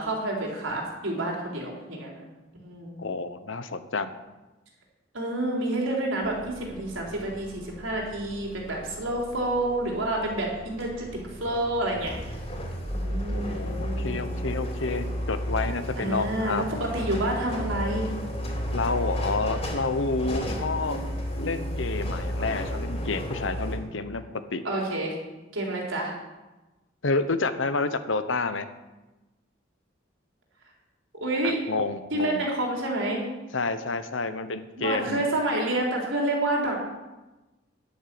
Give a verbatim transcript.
เข้า private class อยู่บ้านคนเดียวอย่างเงี้ยอืมโอ้น่าสนจังเออมีให้เลือกด้วยนะแบบยี่สิบนาทีสามสิบนาทีสี่สิบห้านาทีเป็นแบบ slow flow หรือว่าเป็นแบบ energetic flow อะไรเงี้ยโอเคโอเคโอเคจดไว้นะจะเป็นลองครับปกติอยู่บ้านทำอะไรเราอ๋อเราชอบเล่นเกมอะอย่างแรกชอบเล่นเกมผู้ชายชอบเล่นเกมเรื่องปกติโอเคเกมอะไรจ๊ะเธอรู้จักได้ไหมรู้จักโดตาไหมอุ๊ยงงที่เล่นในคอมใช่ไหมใช่ใช่ใช่มันเป็นเกเหมือนมเคยสมัยเรียนแต่เพื่อนเรียกว่าดอท